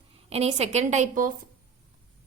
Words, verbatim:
Any second type of